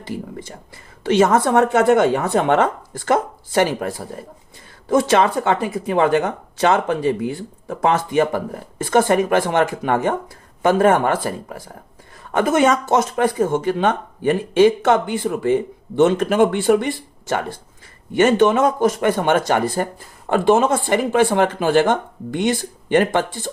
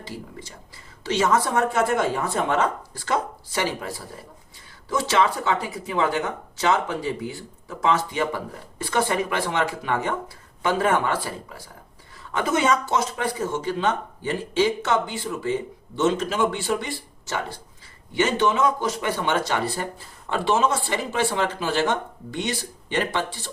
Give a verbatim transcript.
तीन में बेचा। तो यहाँ से हमारा क्या आ जाएगा, यहाँ से हमारा इसका सेलिंग प्राइस आ जाएगा। तो चार से काटने कितनी बार जाएगा, चार पंजे बीस, तो पाँच दिया पंद्रह, इसका सेलिंग प्राइस हमारा कितना आ गया, पंद्रह हमारा सेलिंग प्राइस आया। अब देखो यहाँ कॉस्ट प्राइस हो कितना, यानी एक का बीस रुपये, दोनों कितने का बीस और बीस चालीस, यानी दोनों का कॉस्ट प्राइस हमारा चालीस है और दोनों का सेलिंग प्राइस हमारा कितना हो जाएगा बीस, यानी पच्चीस